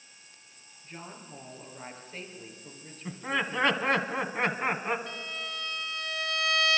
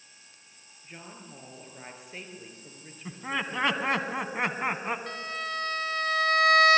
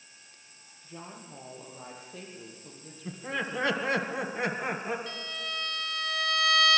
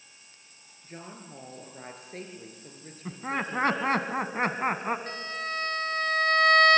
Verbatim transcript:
John Hall arrived safely from Richmond, Virginia.